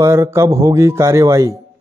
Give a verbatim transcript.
पर कब होगी कार्रवाई?